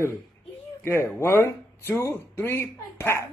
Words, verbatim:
Okay, one, two, three, pat.